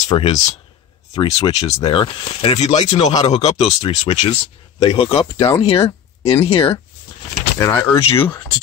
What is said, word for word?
for his three switches there. And if you'd like to know how to hook up those three switches, they hook up down here, in here, and I urge you to